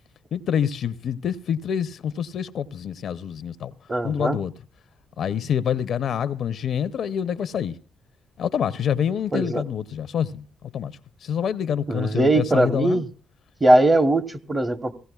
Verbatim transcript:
Vi três, tipo, vi três, como se fossem três copos, assim, azulzinhos e tal. Uhum. Um do lado do outro. Aí você vai ligar na água, quando a gente entra, e onde é que vai sair? É automático, já vem um interligado é. no outro já, sozinho, automático. Você só vai ligar no cano, você Veio para mim, lá. Que aí é útil, por exemplo,